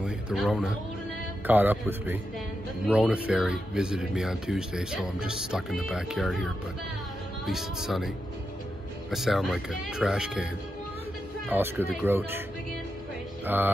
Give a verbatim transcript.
The Rona caught up with me. Rona Fairy visited me on Tuesday, so I'm just stuck in the backyard here, but at least it's sunny. I sound like a trash can. Oscar the Grouch. Uh,